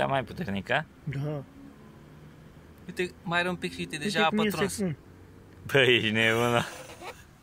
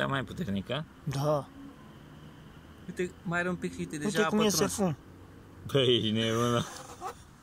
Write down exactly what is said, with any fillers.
mai puternică? Da. Uite, mai are un pic și uite, deja a pătruns. Băi, ești nebună.